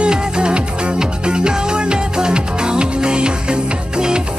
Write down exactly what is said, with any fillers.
(no speech)